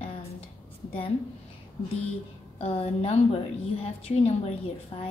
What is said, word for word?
and then the uh, number, you have three number here, five